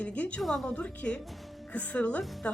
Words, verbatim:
İlginç olan odur ki kısırlık daha